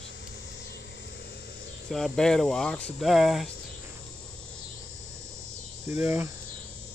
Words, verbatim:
See how bad it was oxidized. See there?